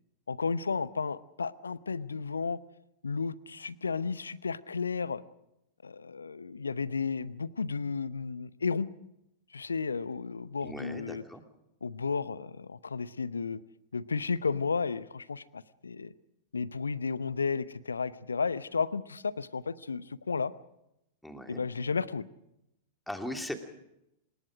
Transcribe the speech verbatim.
Encore une fois, hein, pas un pas un pet de vent, l'eau super lisse, super claire, heu, il y avait des beaucoup de, mmh, hérons, tu sais, heu, au au bord Ouais, de d'accord. au bord, heu, en train d'essayer de de pêcher comme moi et franchement, je sais pas, c'était les bruits des hirondelles et cetera et cetera et je te raconte tout ça parce qu'en fait, ce ce coin-là et Ouais. bah, je l'ai jamais retrouvé. Ah oui, c'est